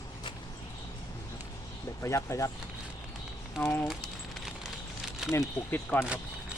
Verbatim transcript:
เด็ดประยัดประยัดเอาเน้นปลูกติดก่อนครับ